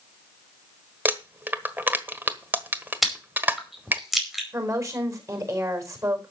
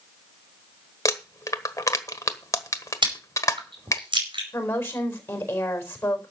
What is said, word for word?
Her motions and air spoke